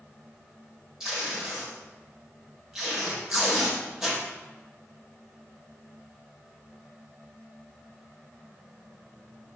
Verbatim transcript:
(no speech)